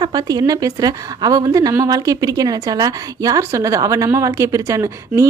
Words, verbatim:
பார்த்து என்ன பேசுகிற? அவள் வந்து நம்ம வாழ்க்கையை பிரிக்க நினச்சாளா? யார் சொன்னது அவள் நம்ம வாழ்க்கையை பிரிச்சான்னு? நீ